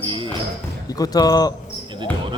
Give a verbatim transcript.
이 쿼터 애들이 어른